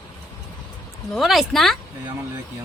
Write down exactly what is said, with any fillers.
লো rice না এই আমার লাগে কি